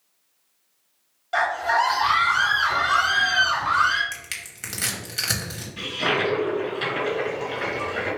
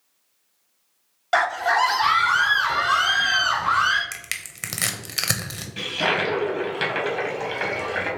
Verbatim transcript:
(no speech)